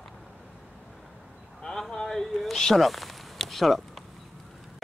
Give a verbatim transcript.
I hire you. Shut up. Shut up.